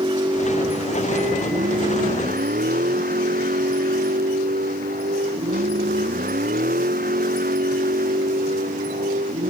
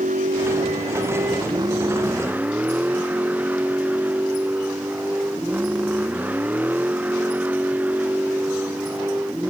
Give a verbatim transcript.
(no speech)